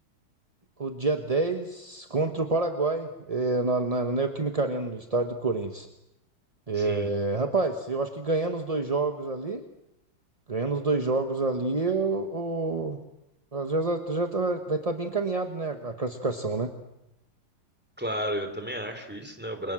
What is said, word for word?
O dia dez contra o Paraguai, é, na, na Neoquímica Arena, no estádio do Corinthians. Sim. É, rapaz, eu acho que ganhando os dois jogos ali, ganhando os dois jogos ali, o, o, às vezes já tá- vai estar bem encaminhado, né, a classificação, né? Claro, eu também acho isso, né? O